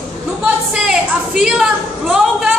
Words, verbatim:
Não pode ser a fila longa